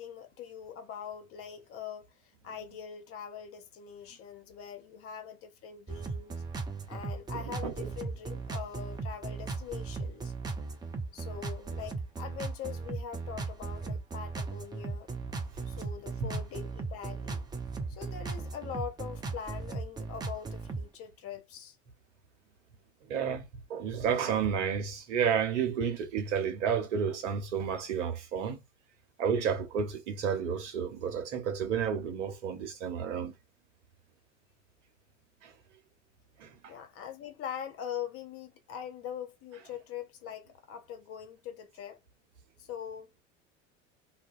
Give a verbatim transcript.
To you about like uh, ideal travel destinations where you have a different dreams and I have a different dream uh, travel destinations. So like adventures we have talked about like Patagonia, so the four day Italy. So there is a lot of planning about the future trips. Yeah, you- that sounds nice. Yeah, and you going to Italy, that was going to sound so massive and fun. I wish I could go to Italy also, but I think Patagonia will be more fun this time around. Yeah, as we plan, uh, we meet and the future trips like after going to the trip. So